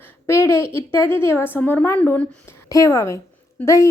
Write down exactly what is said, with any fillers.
पेढे इत्यादी देवासमोर मांडून ठेवावे. दही